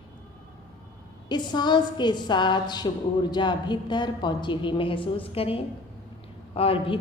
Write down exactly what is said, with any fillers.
इस सांस के साथ शुभ ऊर्जा भीतर पहुंची हुई महसूस करें और भी